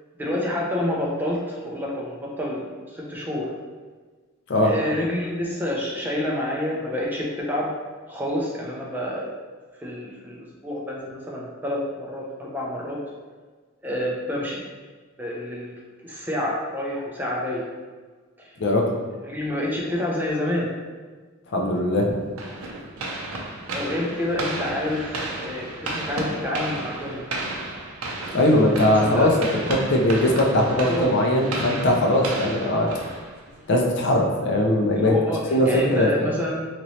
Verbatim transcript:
دلوقتي حتى لما بطلت بقول لك لما بطل ست شهور، اه. آه، رجلي لسه ش- شايله معايا، ما بقتش بتتعب خالص. يعني انا ب... في ال... في الاسبوع بنزل مثلا ثلاث مرات اربع مرات، آه، بمشي ب- ال- الساعه رايح وساعه جاي. يا راجل. رجلي ما بقتش بتتعب زي زمان. الحمد لله. اوقات كده انت عارف، آه، جسمك عايز يتعامل مع الوجع. ايوه، ما انت فانت خلاص انت بتحط جسمك تحت ضغط بالظبط. معين، فانت خلاص يعني آه، انت لازم تتحرك، فاهم؟ ما اللي هو اه بتحس نفسك يعني انت كده. مثلا